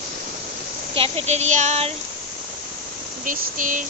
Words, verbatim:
ক্যাফেটেরিয়ার বৃষ্টির